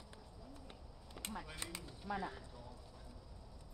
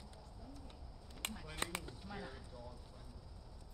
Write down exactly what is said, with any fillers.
Mana? Mana?